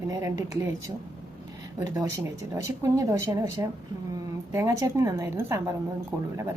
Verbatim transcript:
പിന്നെ രണ്ട് ഇഡ്ഡലി കഴിച്ചു, ഒരു ദോശയും കഴിച്ചു. ദോശ കുഞ്ഞ് ദോശയാണ്, പക്ഷേ തേങ്ങാച്ചട്നി നന്നായിരുന്നു, സാമ്പാറൊന്നും കൊള്ളൂല.